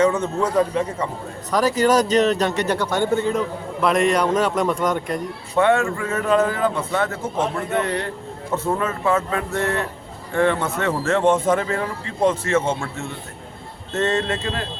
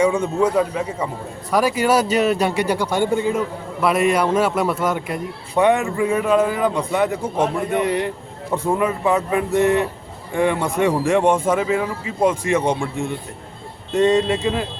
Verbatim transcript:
ਉਹਨਾਂ ਦੇ ਬੂਹੇ ਤੇ ਅੱਜ ਬਹਿ ਕੇ ਕੰਮ ਕਰਾਇਆ ਸਾਰੇ ਕਿਹੜਾ ਜੰਗ ਜੰਗ ਫਾਇਰ ਬ੍ਰਿਗੇਡ ਵਾਲੇ ਆ ਉਹਨਾਂ ਨੇ ਆਪਣਾ ਮਸਲਾ ਰੱਖਿਆ ਜੀ। ਫਾਇਰ ਬ੍ਰਿਗੇਡ ਵਾਲਿਆਂ ਦਾ ਜਿਹੜਾ ਮਸਲਾ ਹੈ ਦੇਖੋ ਗੌਰਮੈਂਟ ਦੇ ਪਰਸੋਨਲ ਡਿਪਾਰਟਮੈਂਟ ਦੇ ਮਸਲੇ ਹੁੰਦੇ ਆ ਬਹੁਤ ਸਾਰੇ ਵੀ ਇਹਨਾਂ ਨੂੰ ਕੀ ਪਾਲਿਸੀ ਆ ਗੌਰਮੈਂਟ ਦੀ ਉਹਦੇ 'ਤੇ ਤੇ ਲੇਕਿਨ